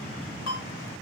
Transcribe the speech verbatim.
(no speech)